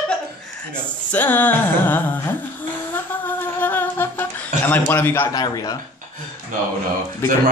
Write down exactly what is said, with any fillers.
You know. So, and like one of you got diarrhea. No, no.